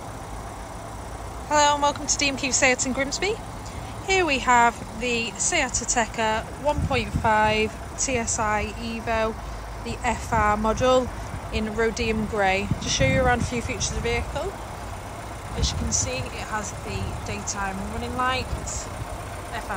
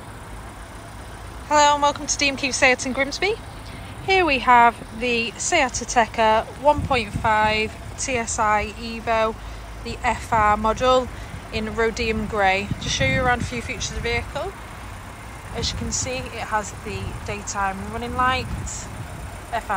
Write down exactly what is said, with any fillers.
Hello and welcome to D M Q Seat in Grimsby. Here we have the Seat Ateca one point five T S I Evo, the F R model in rhodium grey. To show you around a few features of the vehicle, as you can see, it has the daytime running lights, F R